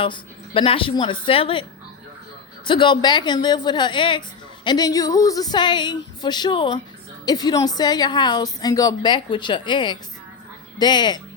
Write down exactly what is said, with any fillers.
but now she want to sell it to go back and live with her ex. And then you, who's to say for sure if you don't sell your house and go back with your ex that